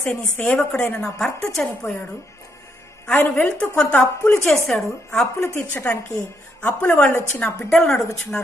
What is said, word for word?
నీ సేవకుడైన నా భర్త చనిపోయాడు, ఆయన వెళ్తూ కొంత అప్పులు చేశాడు, ఆ అప్పులు తీర్చడానికి అప్పుల వాళ్ళు వచ్చి నా బిడ్డలను అడుగుచున్నారు.